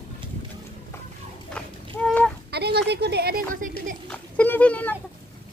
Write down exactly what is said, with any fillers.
Ya, ya. Ada nggak usah ikut dek, ada nggak usah ikut dek. Sini sini nak.